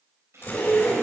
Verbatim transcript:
(no speech)